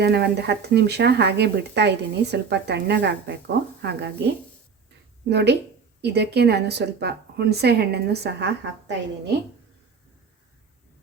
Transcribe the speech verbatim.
ಇದನ್ನು ಒಂದು ಹತ್ತು ನಿಮಿಷ ಹಾಗೆ ಬಿಡ್ತಾ ಇದ್ದೀನಿ, ಸ್ವಲ್ಪ ತಣ್ಣಗಾಗಬೇಕು. ಹಾಗಾಗಿ ನೋಡಿ, ಇದಕ್ಕೆ ನಾನು ಸ್ವಲ್ಪ ಹುಣಸೆ ಹಣ್ಣನ್ನು ಸಹ ಹಾಕ್ತಾ ಇದ್ದೀನಿ.